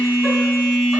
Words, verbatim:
(no speech)